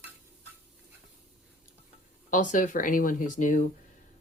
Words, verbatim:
Also, for anyone who's new,